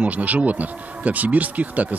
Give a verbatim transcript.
животных, как сибирских, так и